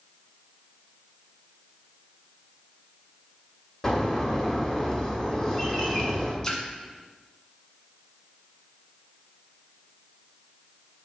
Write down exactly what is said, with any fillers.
(no speech)